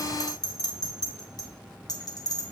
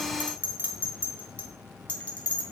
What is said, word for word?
(no speech)